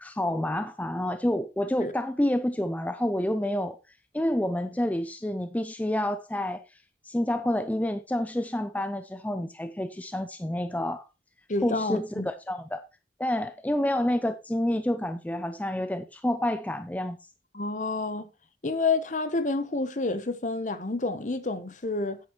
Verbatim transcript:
好麻烦哦，就我就刚毕业不久嘛，然后我又没有，因为我们这里是你必须要在新加坡的医院正式上班了之后，你才可以去申请那个护士资格证的，但又没有那个经历，就感觉好像有点挫败感的样子。哦，因为他这边护士也是分两种，一种是